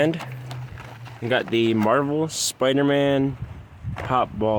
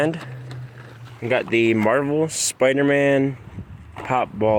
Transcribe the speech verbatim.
And we got the Marvel Spider-Man Pop Ball.